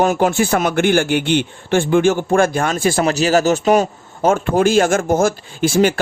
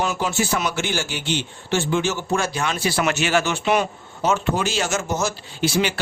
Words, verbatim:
कौन कौन सी सामग्री लगेगी। तो इस वीडियो को पूरा ध्यान से समझिएगा दोस्तों, और थोड़ी अगर बहुत इसमें